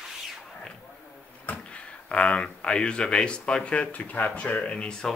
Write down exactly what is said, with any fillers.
Um, I use a waste bucket to capture any